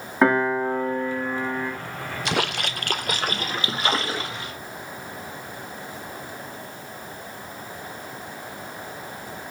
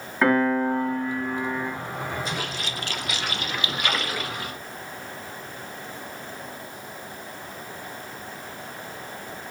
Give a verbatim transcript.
(no speech)